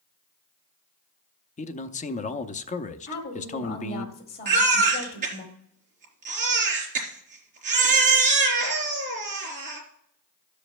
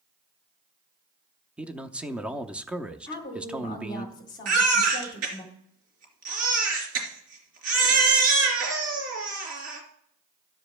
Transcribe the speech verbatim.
He did not seem at all discouraged, his tone being...